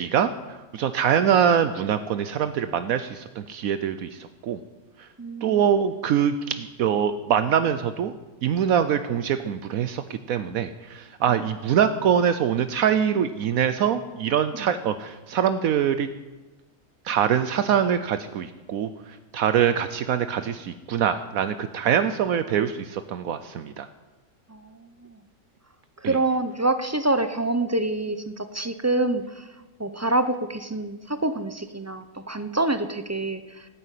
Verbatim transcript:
계기가 우선 다양한 문화권의 사람들을 만날 수 있었던 기회들도 있었고 또 그 어, 만나면서도 인문학을 동시에 공부를 했었기 때문에 아, 이 문화권에서 오는 차이로 인해서 이런 차, 어, 사람들이 다른 사상을 가지고 있고 다른 가치관을 가질 수 있구나라는 그 다양성을 배울 수 있었던 것 같습니다. 그런 유학 시절의 경험들이 진짜 지금 어, 바라보고 계신 사고방식이나 어떤 관점에도 되게